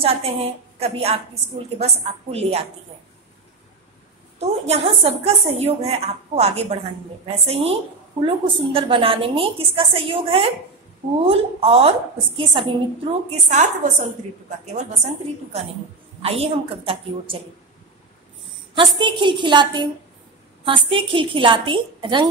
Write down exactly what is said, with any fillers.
जाते हैं, कभी आपकी स्कूल की बस आपको ले आती है। तो यहाँ सबका सहयोग है आपको आगे बढ़ाने में। वैसे ही फूलों को सुंदर बनाने में किसका सहयोग है? फूल और उसके सभी मित्रों के साथ वसंत ऋतु का, केवल वसंत ऋतु का नहीं। आइए हम कविता की ओर चले। हंसते खिलखिलाते हंसते खिलखिलाते रंग